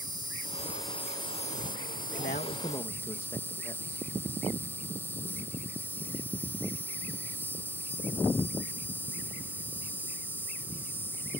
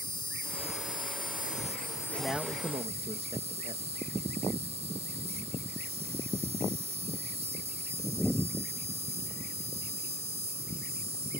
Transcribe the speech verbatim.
Now is the moment to inspect the pet.